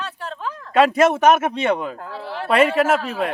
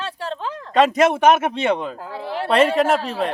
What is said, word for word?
कान ठे उतार के पियब पहिर के ना पीबे।